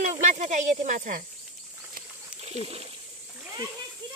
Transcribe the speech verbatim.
माछा चाहिए थे माछा।